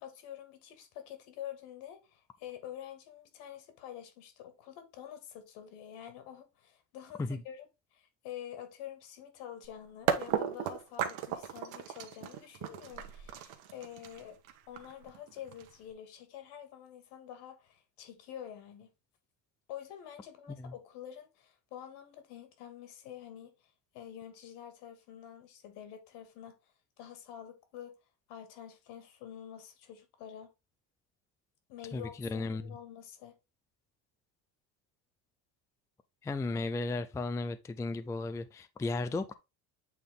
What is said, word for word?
Atıyorum bir cips paketi gördüğünde e, öğrencimin bir tanesi paylaşmıştı. Okulda donut satılıyor. Yani o donut'u görüp e, atıyorum simit alacağını ya da daha sağlıklı bir sandviç alacağını düşünmüyorum. E, onlar daha cezbedici geliyor. Şeker her zaman insan daha çekiyor yani. O yüzden bence bu mesela okulların bu anlamda denetlenmesi hani e, yöneticiler tarafından işte devlet tarafından daha sağlıklı alternatiflerin sunulması çocuklara, meyve Tabii ki de opsiyonunun önemli. olması. Hem meyveler falan evet dediğin gibi olabilir. Bir yerde ok